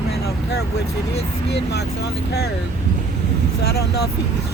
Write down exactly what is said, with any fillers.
ran off the curb, which it is skid marks on the curb. So I don't know if he was